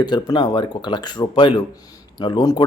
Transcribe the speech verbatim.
తరపున వారికి ఒక లక్ష రూపాయలు లోన్ కూడా